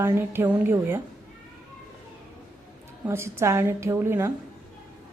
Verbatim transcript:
चाळणीत ठेवून घेऊया। अशी चाळणीत ठेवली ना